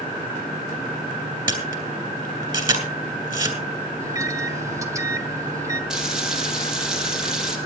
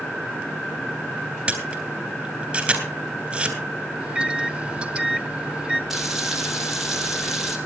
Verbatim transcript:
(no speech)